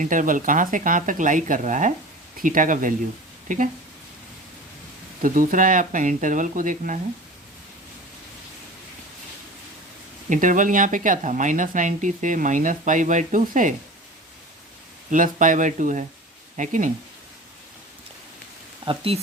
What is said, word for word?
Interval कहाँ से कहाँ तक लाई कर रहा है थीटा का वैल्यू, ठीक है। तो दूसरा है आपका इंटरवल को देखना है। इंटरवल यहाँ पे क्या था, माइनस नाइन्टी से माइनस पाई बाई टू से प्लस पाई बाई टू है है कि नहीं। अब तीसरा